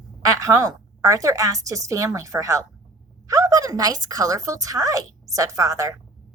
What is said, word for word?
At home, Arthur asked his family for help. "How about a nice, colorful tie?" said Father.